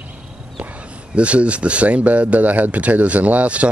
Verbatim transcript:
This is the same bed that I had potatoes in last time.